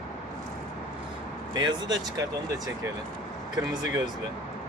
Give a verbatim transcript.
Beyazı da çıkart, onu da çekelim. Kırmızı gözlü.